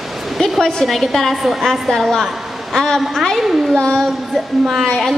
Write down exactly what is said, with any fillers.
Good question. I get that asked, asked that a lot. Um, I loved my... I